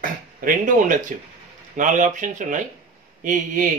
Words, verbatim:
రెండు ఉండొచ్చు, నాలుగు ఆప్షన్స్ ఉన్నాయి. ఈ ఈ